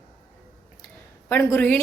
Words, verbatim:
पण गृहिणी